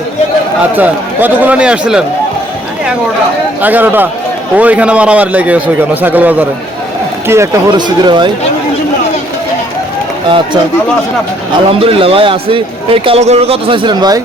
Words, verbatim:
আচ্ছা, কতগুলো নিয়ে আসছিলেন? এগারোটা। ও এখানে মারামারি লেগে গেছে ওইখানে ছাগল বাজারে। কি একটা পরিস্থিতি রে ভাই। আচ্ছা, আলহামদুলিল্লাহ ভাই আছি। এই কালো গরুর কত চাইছিলেন ভাই?